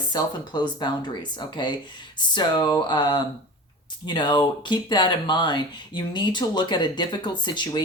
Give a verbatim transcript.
self-imposed boundaries, okay? So, um, you know, keep that in mind. You need to look at a difficult situation